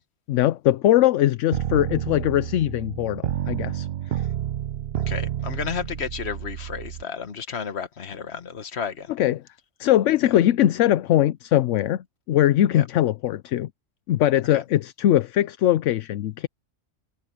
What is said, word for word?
Nope, the portal is just for, it's like a receiving portal, I guess. Okay, I'm gonna have to get you to rephrase that. I'm just trying to wrap my head around it. Let's try again. Okay, so basically you can set a point somewhere where you can yep. teleport to, but it's okay. a it's to a fixed location. You can't